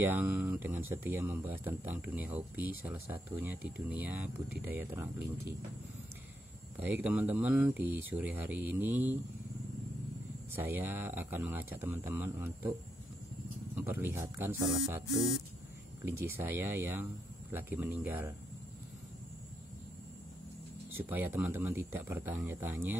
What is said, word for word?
yang dengan setia membahas tentang dunia hobi, salah satunya di dunia budidaya ternak kelinci. Baik teman-teman, di sore hari ini saya akan mengajak teman-teman untuk memperlihatkan salah satu kelinci saya yang lagi meninggal, supaya teman-teman tidak bertanya-tanya